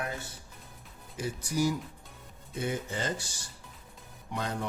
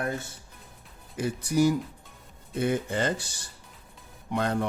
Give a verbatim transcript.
eighteen A X minus